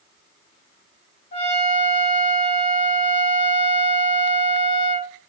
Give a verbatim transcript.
(no speech)